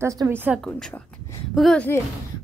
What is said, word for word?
That's the recycling truck. We'll go see it.